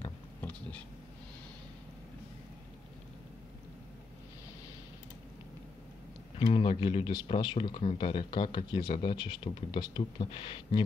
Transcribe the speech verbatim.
Вот здесь. Многие люди спрашивали в комментариях, как, какие задачи, что будет доступно. Не